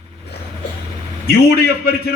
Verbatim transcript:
U D F ഭരിച്ച